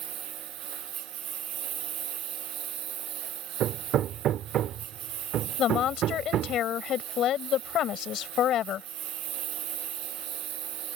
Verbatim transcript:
The monster in terror had fled the premises forever.